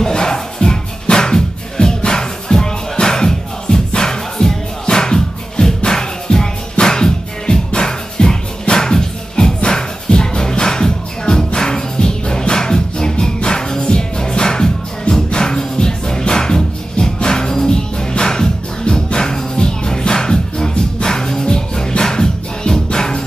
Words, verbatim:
(no speech)